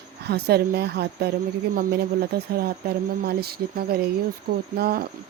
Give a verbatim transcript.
हाँ सर में, हाथ पैरों में, क्योंकि मम्मी ने बोला था सर हाथ पैरों में मालिश जितना करेगी उसको उतना